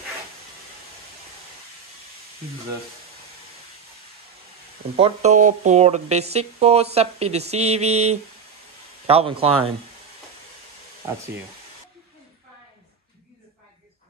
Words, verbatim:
Jesus. Importo por Basico Seppi Decivi. Calvin Klein. That's you.